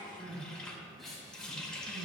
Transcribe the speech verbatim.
(no speech)